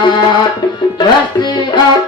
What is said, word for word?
Masih